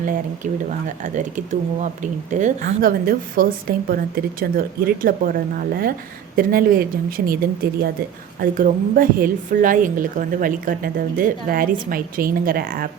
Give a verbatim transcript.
இறக்கி விடுவாங்க. அது வரைக்கும் தூங்குவோம் அப்படின்ட்டு. நாங்கள் வந்து ஃபர்ஸ்ட் டைம் போகிறோம் திருச்செந்தூர். இருட்டில் போகிறதுனால திருநெல்வேலி ஜங்ஷன் எதுன்னு தெரியாது. அதுக்கு ரொம்ப ஹெல்ப்ஃபுல்லாக எங்களுக்கு வந்து வழிகாட்டினது வந்து வேர் இஸ் மை ட்ரெயினுங்கிற ஆப்.